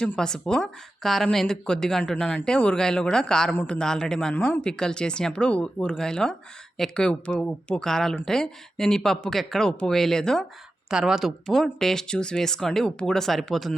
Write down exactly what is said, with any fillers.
కొంచెం పసుపు, కారం ఎందుకు కొద్దిగా అంటున్నానంటే ఊరగాయలో కూడా కారం ఉంటుంది ఆల్రెడీ, మనము పిక్కలు చేసినప్పుడు ఊరగాయలో ఎక్కువ ఉప్పు ఉప్పు కారాలు ఉంటాయి. నేను ఈ పప్పుకి ఎక్కడ ఉప్పు వేయలేదు. తర్వాత ఉప్పు టేస్ట్ చూసి వేసుకోండి, ఉప్పు కూడా సరిపోతుంది.